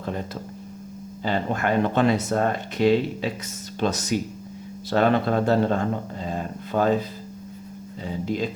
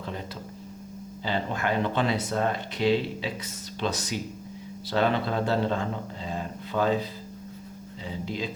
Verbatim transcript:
kaleeto een waxa ay noqonaysaa k x plus c su'aalahan kala hadaan niraahno five dx